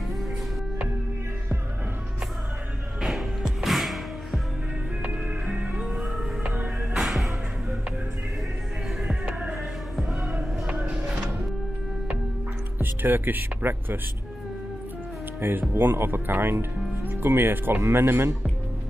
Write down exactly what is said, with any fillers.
This Turkish breakfast is one of a kind. It's called menemen.